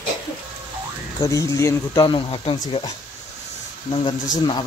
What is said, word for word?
kari lian kuta nong haktang siga nanggan sesu na